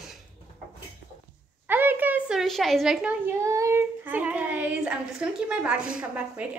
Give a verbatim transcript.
Alright guys, so Risha is right now here. Hi guys, I'm just gonna keep my bag and come back quick.